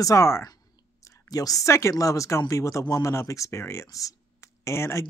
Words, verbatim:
are, your second love is going to be with a woman of experience. And again,